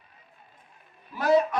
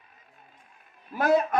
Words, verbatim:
मैं